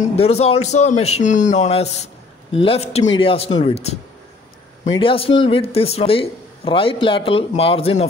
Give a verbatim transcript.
There is also a measurement known as left mediastinal width. Mediastinal width is from the right lateral margin of